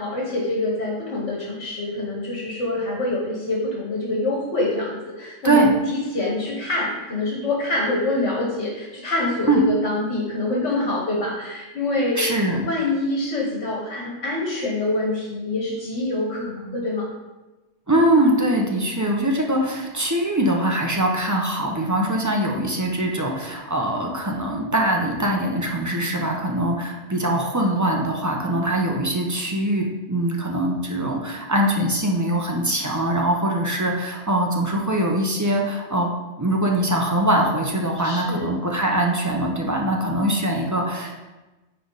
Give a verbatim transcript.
而且这个在不同的城市，可能就是说还会有一些不同的这个优惠这样子。那么对。提前去看，可能是多看或者多了解，去探索这嗯。个当地可能会更好，对吧？因为是。万一涉及到安安全的问题，也是极有可能的，对吗？嗯，对，的确。我觉得这个区域的话还是要看好，比方说像有一些这种，呃，可能大的大一点的城市是吧，可能比较混乱的话，可能它有一些区域，嗯，可能这种安全性没有很强。然后或者是，呃，总是会有一些，呃，如果你想很晚回去的话，那可能是。不太安全嘛，对吧？那可能选一个